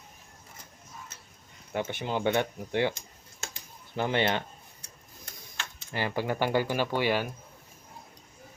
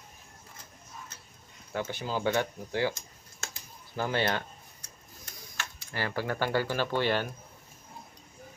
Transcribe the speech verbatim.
Tapos yung mga balat natuyo. Mamaya, ayan, pag natanggal ko na po yan,